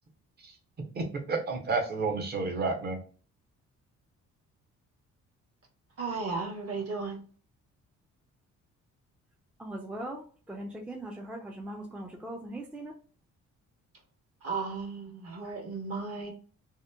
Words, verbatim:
I'm passing it on to Shorty Rock now. Hi, how everybody doing? All is well. Go ahead and check in. How's your heart? How's your mind? What's going on with your goals? And hey, Stina. Um, heart and mind.